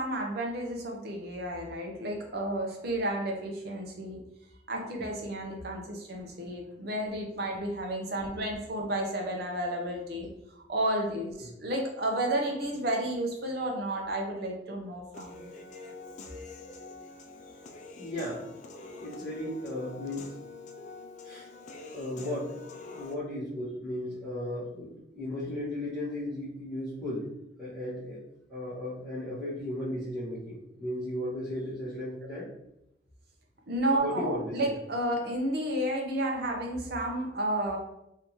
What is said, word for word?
some advantages of the A I, right? Like uh, speed and efficiency, accuracy and the consistency, where it might be having some twenty-four by seven availability, all these. Like uh, whether it is very useful or not, I would like to know from you. Yeah, it's very uh, means uh, what what useful means uh, emotional intelligence is u- useful uh, at uh, uh, and affect human decision making means you want to say th- just like that No, what do you want no. to say? Like uh, in the A I, we are having some uh,